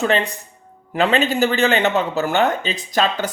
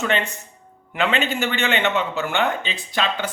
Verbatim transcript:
students, நம்ம இன்னைக்கு இந்த வீடியோவில் என்ன பார்க்க போறோம்னா எக்ஸ் சாப்டர்